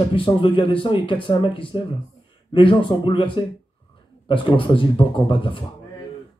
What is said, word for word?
La puissance de Dieu descend, il y a quatre cents mains qui se lèvent. Là. Les gens sont bouleversés. Parce qu'on choisit le bon combat de la foi.